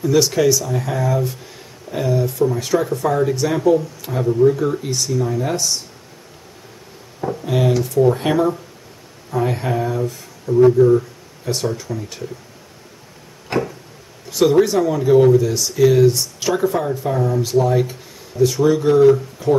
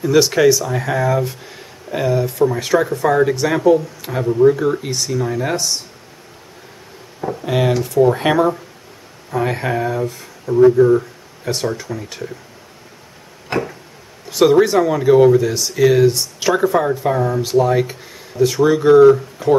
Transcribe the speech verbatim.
In this case, I have, uh, for my striker fired example, I have a Ruger E C nine S. And for hammer, I have a Ruger S R twenty-two. So the reason I wanted to go over this is striker fired firearms like this Ruger